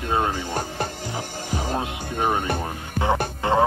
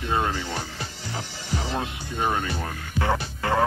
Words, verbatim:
scare anyone. I, I don't want to scare anyone.